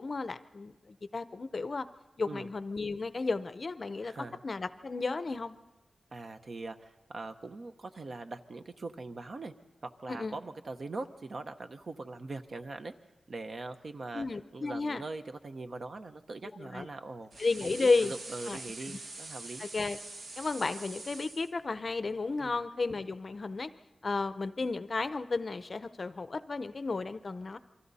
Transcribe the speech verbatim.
cũng, ơ, làm gì ta, cũng, kiểu, ơ, dùng màn Ừm. hình nhiều ngay cả giờ nghỉ á, bạn nghĩ là có cách nào đặt ranh giới này hông? À, thì, ờ, ờ, cũng có thể là đặt những cái chuông cảnh báo này, hoặc Ừm, là có ừm. một cái tờ giấy nốt gì đó đặt ở cái khu vực làm việc chẳng hạn ấy, để, ờ, khi mà, Ừm, cũng ừm, hay giờ nghỉ ha. ngơi thì có thể nhìn vào đó là nó tự nhắc nhở Rồi, là, ồ, phải đi nghỉ không sử đi. dụng ừ, Rồi. đi nghỉ đi, rất hợp lý. Ô kê, cám ơn bạn về những cái bí kíp rất là hay để ngủ Ừm. ngon khi mà dùng màn hình ấy. Ờ, mình tin những cái thông tin này sẽ thực sự hữu ích với những cái người đang cần nó.